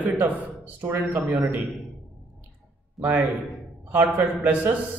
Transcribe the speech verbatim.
benefit of student community. My heartfelt blessings